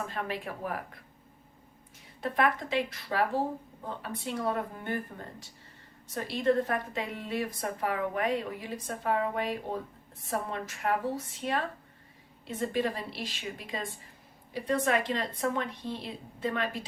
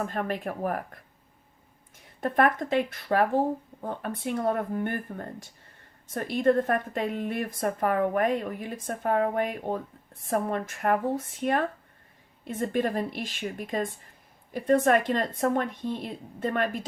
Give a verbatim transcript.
somehow make it work. The fact that they travel, well, I'm seeing a lot of movement. So either the fact that they live so far away, or you live so far away, or someone travels here is a bit of an issue, because it feels like, you know, someone here, there might be